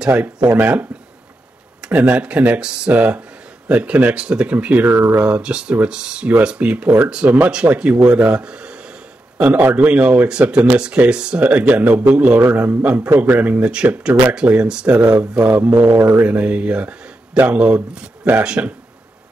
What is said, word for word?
type format, and that connects uh, that connects to the computer uh, just through its U S B port. So much like you would uh, an Arduino, except in this case, uh, again, no bootloader, and I'm, I'm programming the chip directly instead of uh, more in a uh, download fashion.